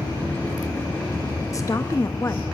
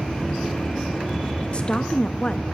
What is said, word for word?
Stopping at what?